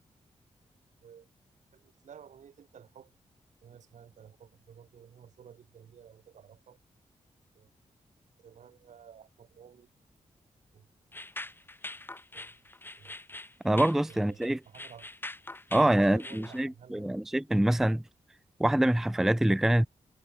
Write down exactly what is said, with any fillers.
آه، كانت لها أغنية أنت الحب، أغنية اسمها أنت الحب برضه، أغنية مشهورة جدا ليها لو أنت تعرفها. غناها أحمد رامي انا برضه اصلا يعني شايف، ومحمد عبد اه يعني محمد انا شايف، عبد الوهاب. انا شايف ان مثلا واحده من الحفلات اللي كانت